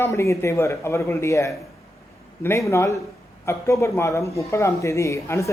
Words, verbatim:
முத்துராமலிங்க தேவர் அவர்களுடைய நினைவு நாள் அக்டோபர் மாதம் முப்பதாம் தேதி அனுசரி